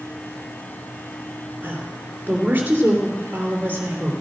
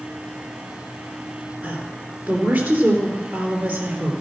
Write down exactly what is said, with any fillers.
The worst is over for all of us, I hope.